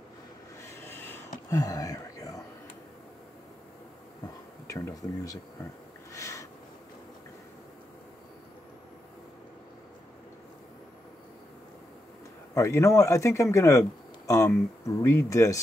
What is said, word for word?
Ah, there we go. Oh, I turned off the music. All right. All right, you know what? I think I'm going to um, read this